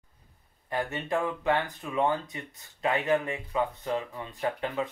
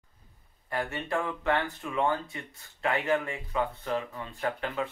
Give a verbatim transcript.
As Intel plans to launch its Tiger Lake processor on September